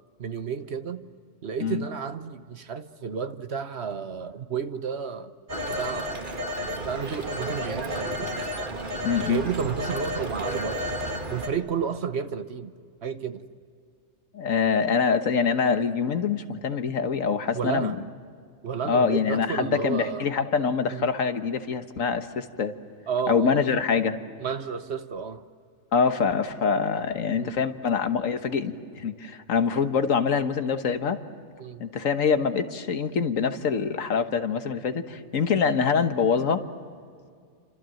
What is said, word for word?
من يومين كده لقيت ان انا امم عندي مش عارف الواد بتاع بويبو ده، بتاع بتاع نوتن- نوتنجهام تقريبا، جايب لي امم تمنتاشر نقطة ومعاه برضه، والفريق كله اصلا جايب تلاتين حاجة كده. آه انا يعني انا اليومين دول مش مهتم بيها قوي، او حاسس ان ولا انا انا ولا انا اه بقيت يعني انا بدخل حد اللي كان بيحكي لي هو حتى ان هم دخلوا حاجه جديده فيها اسمها اسيست اه او اه مانجر حاجه. مانجر اسيست اه. اه ف, ف يعني انت فاهم انا عم- هي فاجئني يعني. انا المفروض برضو اعملها الموسم ده وسايبها. مم. انت فاهم هي ما بقتش يمكن بنفس الحلاوه بتاعت المواسم اللي فاتت، يمكن لان هالاند بوظها.